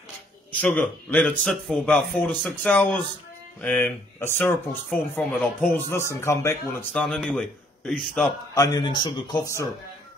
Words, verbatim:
sugar, let it sit for about four to six hours, and a syrup will form from it. I'll pause this and come back when it's done anyway. Eased up onion and sugar cough syrup.